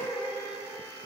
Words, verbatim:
(no speech)